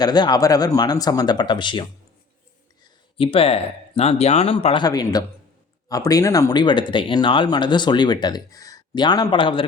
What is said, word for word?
அப்படிங்கிறது அவரவர் மனம் சம்பந்தப்பட்ட விஷயம். இப்போ நான் தியானம் பழக வேண்டும் அப்படின்னு நான் முடிவெடுத்துட்டேன், என் ஆள் மனது சொல்லிவிட்டது. தியானம் பழகுவதற்கு